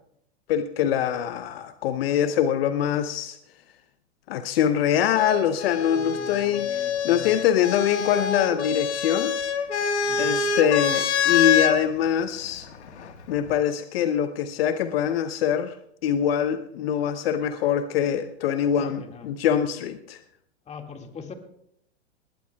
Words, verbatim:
que la comedia se vuelva más acción real, o sea, no, no estoy, no estoy entendiendo bien cuál es la dirección, este, y además me parece que lo que sea que puedan hacer igual no va a ser mejor que Sí, veintiuno no. Jump Street. Ah, por supuesto.